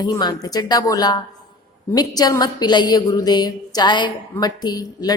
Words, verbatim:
नहीं मानते। चड्डा बोला, मिक्सचर मत पिलाइए गुरुदेव, चाय, मट्ठी,